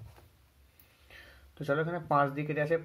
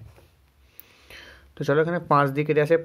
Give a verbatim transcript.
তো চলো এখানে পাঁচ দিয়ে কেটে আসে